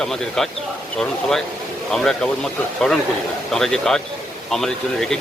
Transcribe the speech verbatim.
আমাদের কাজ স্মরণ সভায় আমরা কেবলমাত্র স্মরণ করি না, তারা যে কাজ আমাদের জন্য রেখে